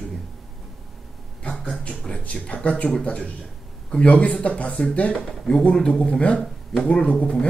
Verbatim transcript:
쪽에. 바깥쪽. 그렇지. 바깥쪽을 따져주자. 그럼 여기서 딱 봤을 때 요거를 놓고 보면 요거를 놓고 보면